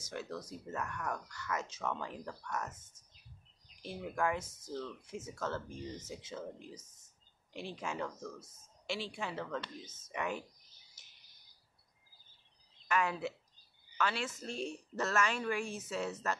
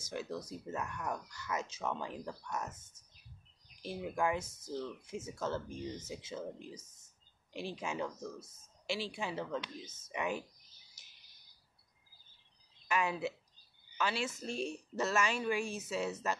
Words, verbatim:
for those people that have had trauma in the past in regards to physical abuse, sexual abuse, any kind of those, any kind of abuse, right? And honestly, the line where he says that